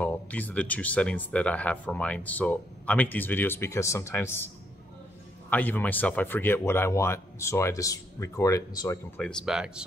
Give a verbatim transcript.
So these are the two settings that I have for mine. So I make these videos because sometimes I even myself, I forget what I want. So I just record it and so I can play this back. So